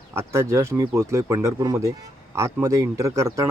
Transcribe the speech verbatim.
आत्ता जस्ट मी पोचलो आहे पंढरपूरमध्ये. आतमध्ये इंटर करताना